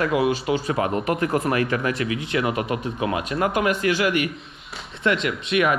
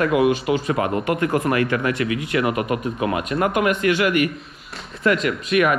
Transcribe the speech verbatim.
tego już, to już przypadło. To tylko co na internecie widzicie, no to to tylko macie. Natomiast jeżeli chcecie przyjechać